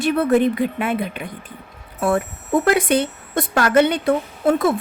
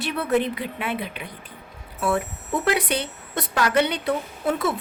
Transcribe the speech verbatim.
अजीबो गरीब घटनाएं घट रही थी और ऊपर से उस पागल ने तो उनको